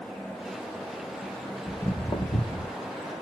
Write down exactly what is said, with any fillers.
(no speech)